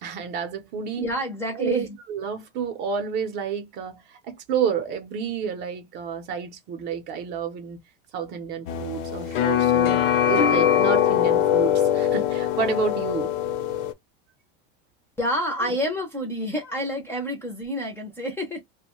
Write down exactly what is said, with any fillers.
And as a foodie, Yeah, I exactly. also love to always like uh, explore every uh, like uh, sides food. Like I love in South Indian foods or also in like North Indian foods. What about you? Yeah, I am a foodie. I like every cuisine, I can say.